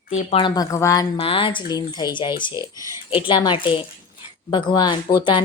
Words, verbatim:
તે પણ ભગવાનમાં જ લીન થઈ જાય છે. એટલા માટે ભગવાન પોતાના